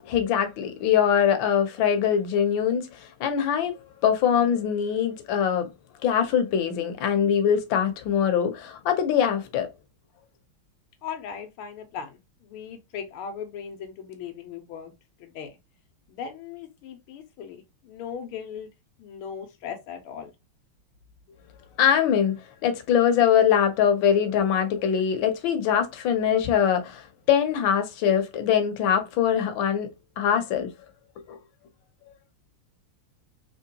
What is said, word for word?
Exactly. We are uh, fragile genuines, and high performs needs uh, careful pacing, and we will start tomorrow or the day after. All right, final plan. We trick our brains into believing we worked today. Then we sleep peacefully. No guilt, no stress at all. I mean, let's close our laptop very dramatically. Let's we just finish a ten hours shift, then clap for one ourselves.